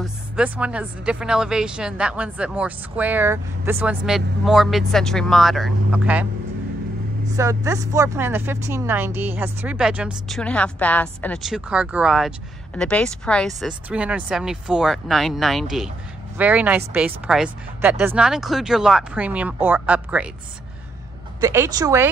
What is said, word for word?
This one has a different elevation. That one's more square. This one's mid, more mid-century modern, okay? So this floor plan, the fifteen ninety, has three bedrooms, two and a half baths, and a two-car garage. And the base price is three hundred seventy-four thousand nine hundred ninety dollars. Very nice base price. That does not include your lot premium or upgrades. The H O A